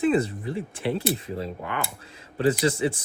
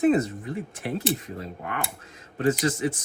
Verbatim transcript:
thing is really tanky feeling. Wow. But it's just, it's